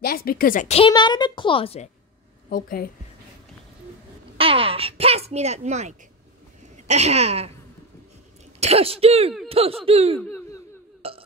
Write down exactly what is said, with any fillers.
That's because I came out of the closet. Okay. Ah, pass me that mic. Ah. Testing, testing.